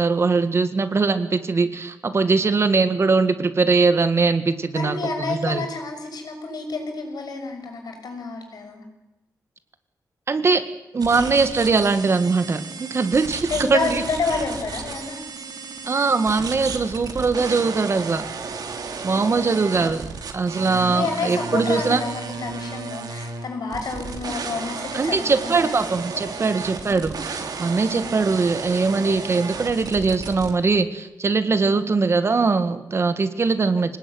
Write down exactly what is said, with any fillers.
వాళ్ళని చూసినప్పుడల్లా అనిపిచ్చిది. ఆ పొజిషన్‌లో నేను కూడా ఉండి ప్రిపేర్ అయ్యేదాన్ని అనిపిచ్చిద్ది మరి మీ నాకు అన్నయ్యకి ఒక్కొక్కసారి. అలా ఛాన్స్ ఇచ్చినప్పుడు నీకెందుకు ఇవ్వలేదంట? నాకర్థం కావట్లేదు. అంటే మా అన్నయ్య స్టడీ అలాంటిదనమాట. ఇంక అర్థం అంటే ఇంకా చేసుకోండి. నీకంటే బా చదువుతాడా మీ అన్న? ఆ! మా అన్నయ్య అసలు సూపర్‌గా చదువుతాడసల. మామూలు చదువు గాదు. అసలా మీ అన్నయ్య ఎప్పుడు సపోర్ట్ చూసినా అవ్వలేదా నీకా విషయంలో? తను బా చదువుతున్నాడు అనేసి అంటే సపోర్ట్ చెప్పాడు పాపం. చెప్పాడు. చెప్పాడు. మా అన్నయ్య చెప్పాడు. ఏమని "ఇట్లా ఎందుకు డాడీ ఇట్లా చేస్తున్నావు మరి? చెల్లి ఇట్లా చదువుతుంది గదా! త తీసుకెళ్ళి తనకు నచ్చి"